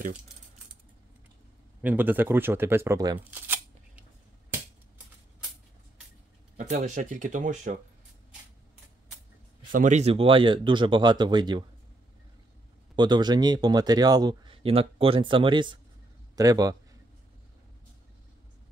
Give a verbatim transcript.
Він буде закручувати без проблем. А це лише тільки тому, що саморізів буває дуже багато видів. По довжині, по матеріалу. І на кожен саморіз треба